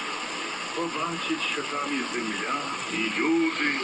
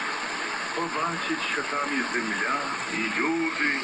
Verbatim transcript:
Побачить, що там і земля, і люди.